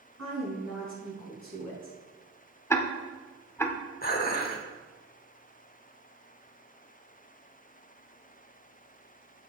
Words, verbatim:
I am not equal to it.